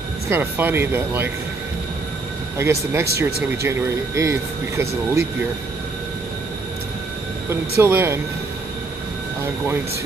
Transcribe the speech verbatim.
It's kind of funny that, like, I guess the next year it's going to be January eighth because of the leap year. But until then, I'm going to